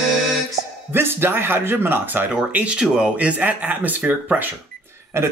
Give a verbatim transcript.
This dihydrogen monoxide, or H two O, is at atmospheric pressure.